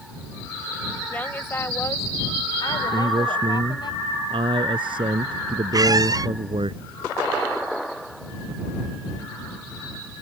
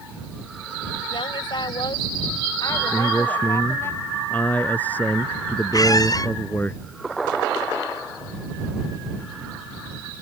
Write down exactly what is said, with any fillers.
Young as I was, I remember what happened. I ascend to the day of worth.